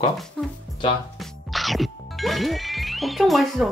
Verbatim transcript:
볼까? 음. 자. 엄청 맛있어.